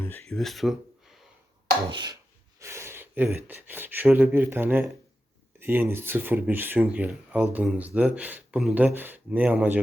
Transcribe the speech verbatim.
Gördüğünüz gibi su var. Evet. Şöyle bir tane yeni sıfır bir sünger aldığınızda bunu da ne amaca